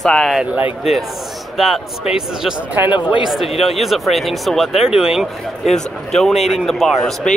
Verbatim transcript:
side like this. That space is just kind of wasted. You don't use it for anything, so what they're doing is donating the bars.